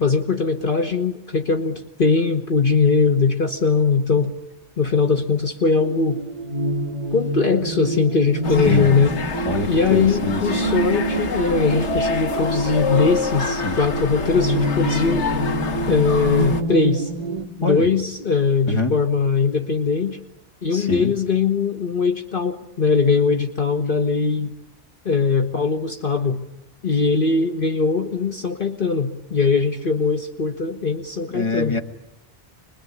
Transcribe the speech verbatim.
fazer um curta-metragem requer muito tempo, dinheiro, dedicação. Então, no final das contas, foi algo complexo, assim, que a gente planejou, né? Olha que E aí, por interessante. sorte, eh, a gente conseguiu produzir desses quatro roteiros, a gente produziu eh, três. Olha. Dois eh, de Aham. forma independente e um Sim. deles ganhou um, um edital, né? Ele ganhou um edital da Lei eh, Paulo Gustavo e ele ganhou em São Caetano. E aí a gente filmou esse curta em São É, Caetano. minha